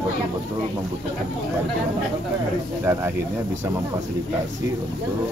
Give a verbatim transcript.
betul-betul membutuhkan bantuan dan akhirnya bisa memfasilitasi untuk